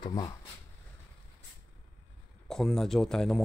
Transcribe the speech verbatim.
とまあこんな状態のもの